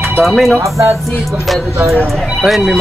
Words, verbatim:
Dami, no? Flat seat, kompleto tayo. Ayun, may